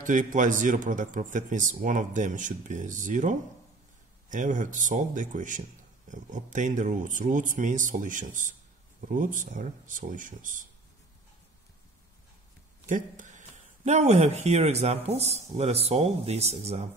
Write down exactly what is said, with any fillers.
to apply zero product proof. That means one of them should be zero, and we have to solve the equation. Obtain the roots. Roots means solutions. Roots are solutions. Okay. Now we have here examples. Let us solve these examples.